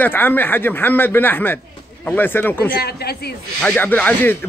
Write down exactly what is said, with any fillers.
عمي حاج محمد بن احمد. الله يسلمكم. حاج عبد العزيز. حاج عبد العزيز